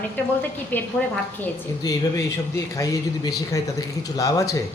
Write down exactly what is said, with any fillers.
অনেকটা বলতে কি পেট ভরে ভাত খেয়েছে, কিন্তু এইভাবে এইসব দিয়ে খাইয়ে যদি বেশি খাই তাতে কি কিছু লাভ আছে?